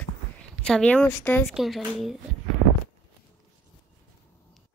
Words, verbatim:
¿Sabían ustedes que en realidad